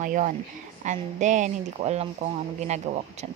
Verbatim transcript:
ngayon. And then, hindi ko alam kung ano ginagawa ko dyan.